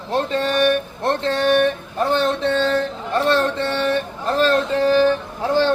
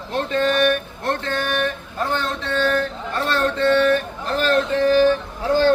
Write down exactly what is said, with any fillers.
ఒకటి ఒకటి అరవై ఒకటి అరవై ఒకటి అరవై ఒకటి అరవై